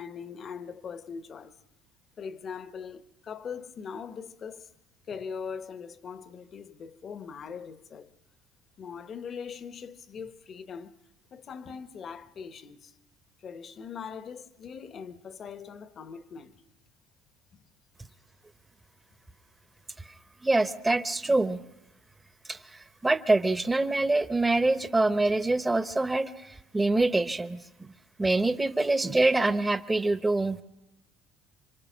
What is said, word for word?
understanding and the personal choice. For example, couples now discuss careers and responsibilities before marriage itself. Modern relationships give freedom but sometimes lack patience. Traditional marriages really emphasized on the commitment. Yes, that's true. But traditional marriage, marriage uh, marriages also had limitations. Many people stayed unhappy due to